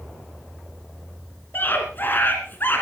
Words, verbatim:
(no speech)